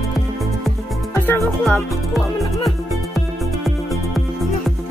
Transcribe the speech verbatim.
Asal aku kuat, kuat menak mah.